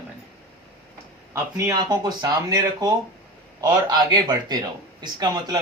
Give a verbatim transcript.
अपनी आंखों को सामने रखो और आगे बढ़ते रहो। इसका मतलब